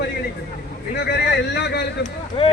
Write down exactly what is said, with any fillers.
പരിഗണിക്കും. നിങ്ങൾക്കറിയാം എല്ലാ കാലത്തും